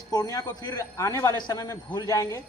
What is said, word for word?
पूर्णिया को फिर आने वाले समय में भूल जाएंगे।